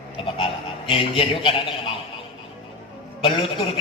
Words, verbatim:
Bakal. Jenjen itu kadang-kadang mau. Belutur